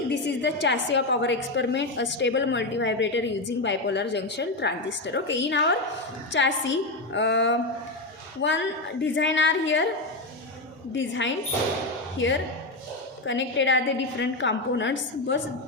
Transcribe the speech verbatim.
This is the chassis of our experiment, a stable multivibrator using bipolar junction transistor. Okay, in our chassis, uh, one design are here, designed here, connected are the different components, but